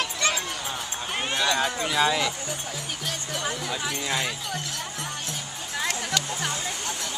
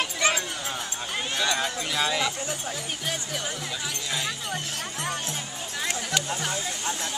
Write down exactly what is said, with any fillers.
आदमी आए आदमी आए